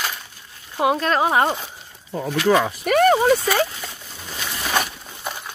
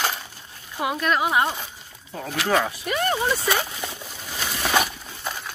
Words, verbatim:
Come on, get it all out. What, on the grass? Yeah, I want to see.